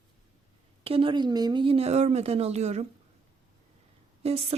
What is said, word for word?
Kenar ilmeğimi yine örmeden alıyorum ve sıra